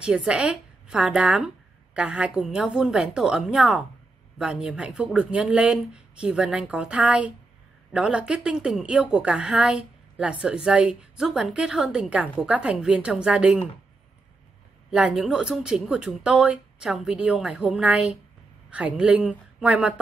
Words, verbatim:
chia rẽ, phá đám. Cả hai cùng nhau vun vén tổ ấm nhỏ. Và niềm hạnh phúc được nhân lên khi Vân Anh có thai. Đó là kết tinh tình yêu của cả hai, là sợi dây giúp gắn kết hơn tình cảm của các thành viên trong gia đình. Là những nội dung chính của chúng tôi trong video ngày hôm nay. Khánh Linh, ngoài mặt